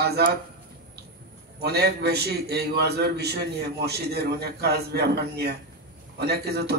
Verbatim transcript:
আজাদ অনেক বেশি এই ওয়াজের বিষয় নিয়ে মসজিদের অনেক কাজ ব্যাপার নিয়ে অনেক কিছু